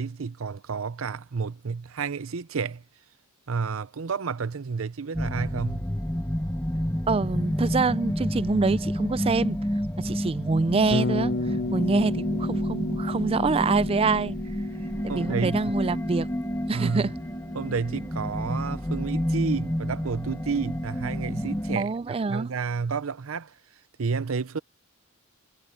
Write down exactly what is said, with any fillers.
thì còn có cả một hai nghệ sĩ trẻ à, cũng góp mặt vào chương trình đấy, chị biết là ai không? Ờ, thật ra chương trình hôm đấy chị không có xem, mà chị chỉ ngồi nghe thôi á. Ngồi nghe thì cũng không không không rõ là ai với ai, tại vì Hôm hôm đấy đấy đang ngồi làm việc. ừm, hôm đấy thì có Phương Mỹ Chi và Double Tutti là hai nghệ sĩ trẻ Ồ, vậy hả? tham gia góp giọng hát. Thì em thấy Phương